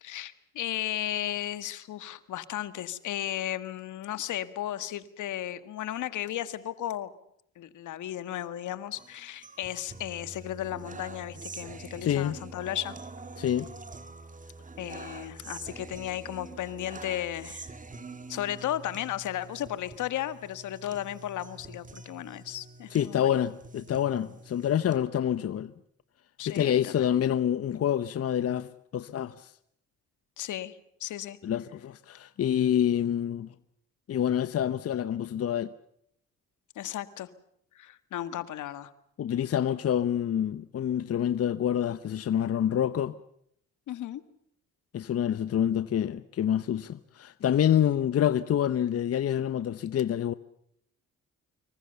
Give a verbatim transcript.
Eh, uf, bastantes. Eh, no sé, puedo decirte, bueno, una que vi hace poco, la vi de nuevo, digamos, es eh, Secreto en la Montaña, viste que musicaliza Sí, Santa Olalla. sí. Eh, así que tenía ahí como pendiente, sobre todo también, o sea, la puse por la historia, pero sobre todo también por la música, porque bueno, es, es Sí, muy está buena. buena, está buena. Santaraya me gusta mucho, igual. Viste que Sí, hizo total. también un, un juego que se llama The Last of Us. Sí, sí, The sí. Last of Us. Y, y bueno, esa música la compuso toda él. Exacto. No, un capo, la verdad. Utiliza mucho un, un instrumento de cuerdas que se llama ronroco. Ujú. Es uno de los instrumentos que, que más uso. También creo que estuvo en el de Diarios de una motocicleta, que es